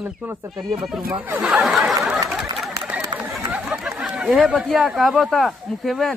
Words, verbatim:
सुनो सर करिए बतरूमा यह बतिया कहबो ता मुखेबे